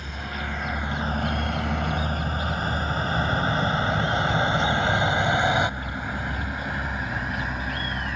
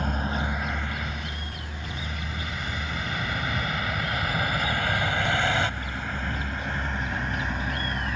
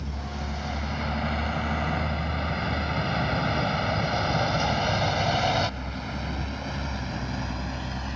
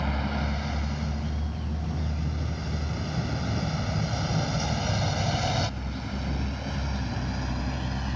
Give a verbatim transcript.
(no speech)